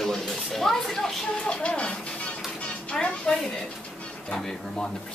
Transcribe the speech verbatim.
Why is it not showing up there? I am playing it. Maybe remind the